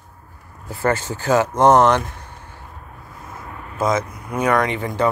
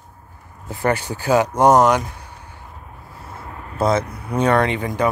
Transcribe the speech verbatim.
the freshly cut lawn, but we aren't even done